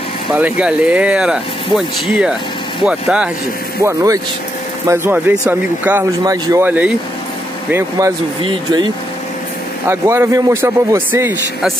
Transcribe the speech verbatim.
Fala aí, galera, bom dia, boa tarde, boa noite. Mais uma vez seu amigo Carlos Maggioli aí. Venho com mais um vídeo aí. Agora eu venho mostrar pra vocês a